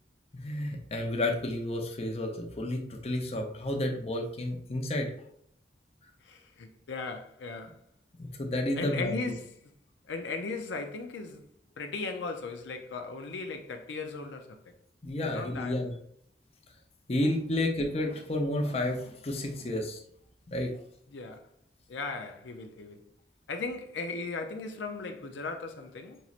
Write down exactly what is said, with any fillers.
And Virat Kohli's face was fully totally shocked how that ball came inside. Yeah, yeah. So that is the And and magic. he's and and he's I think is pretty young also. He's like uh, only like thirty years old or something. He's Yeah, not he's that. young. He'll play cricket for more five to six years, right? Yeah. Yeah, he will, he will. I think eh, he, I think he's from like Gujarat or something.